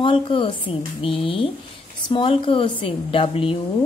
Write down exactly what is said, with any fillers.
small cursive V, small cursive W,